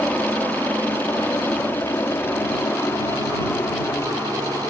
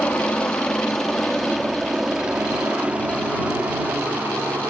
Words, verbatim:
(no speech)